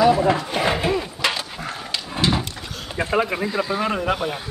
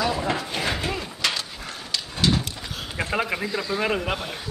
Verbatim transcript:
Ya está la carnita, la primera de para allá.